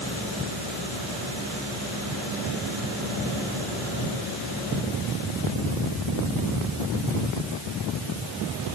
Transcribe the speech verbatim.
(no speech)